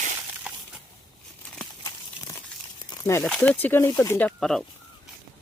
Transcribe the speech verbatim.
നിലത്ത് വെച്ചിക്കണെങ്കിൽ ഇപ്പം ഇതിൻ്റെ അപ്പുറവും